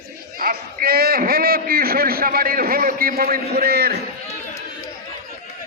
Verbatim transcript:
আজকে হলো কি সরিষাবাড়ির, হলো কি মোমিনপুরের